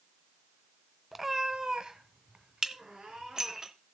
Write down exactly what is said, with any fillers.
(no speech)